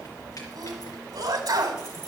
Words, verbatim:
(no speech)